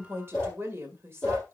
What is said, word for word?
pointed to William, who sat